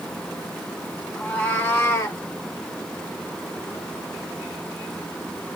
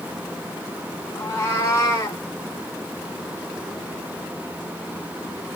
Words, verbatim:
(no speech)